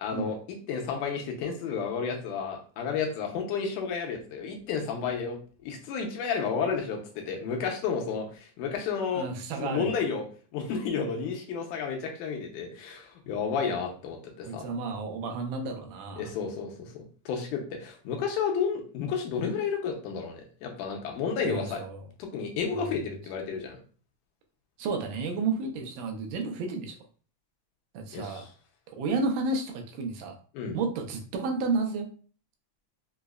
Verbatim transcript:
あの、うん。いってんさんばいにして点数が上がるやつは、上がるやつは本当に障害あるやつだよ。いってんさんばいだよ。普通いちばいやれば終わるでしょっつってて、昔とのその、昔のうん、差そのがあるよ。問題量、問題量の認識の差がめちゃくちゃ見てて、やばいなって思っててさ。こいつはまあ、おばはんなんだろうえ、な。そうそうそうそう。年食って。昔はどん、昔どれぐらい楽だったんだろうね。やっぱなんか問題量はさ、そ特に英語う。が増えてるってうん。言われてるじゃん。そうだね。英語も増えてるしな、全部増えてるでしょ。だってよし。さ、親の話とか聞くにさ、うん。もっとずっと簡単なはずよ。